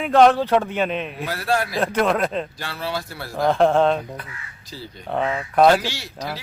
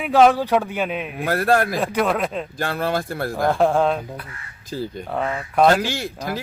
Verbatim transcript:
ਗਾਲ ਕੋ ਛੱਡਦੀਆਂ ਨੇ ਮਜ਼ੇਦਾਰ ਨੇ ਜਾਨਵਰਾਂ ਵਾਸਤੇ ਮਜ਼ੇਦਾਰ ਠੀਕ ਹੈ ਠੰਡੀ ਠੰਡੀ